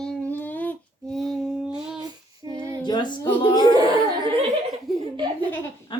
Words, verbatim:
Diyos ko, Lord.